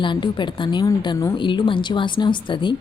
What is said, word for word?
ఇలాంటివి పెడతానే ఉంటాను. ఇల్లు మంచి వాసన వస్తుంది.